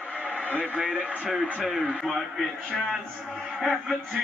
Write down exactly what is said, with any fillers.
They've made it two two. Might be a chance. Effort to